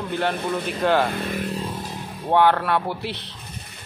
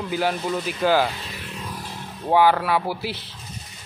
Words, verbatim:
sembilan puluh tiga warna putih.